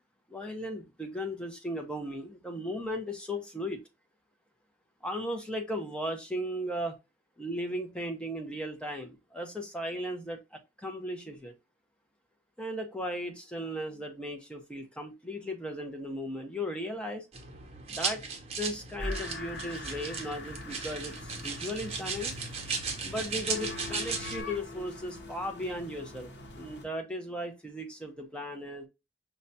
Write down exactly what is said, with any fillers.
Violin began twisting above me. The movement is so fluid, almost like a watching a living painting in real time. There's a silence that accomplishes it, and a quiet stillness that makes you feel completely present in the moment. You realize that this kind of beauty is rare not just because it's visually stunning, but because it connects you to the forces far beyond yourself. That is why physics of the planet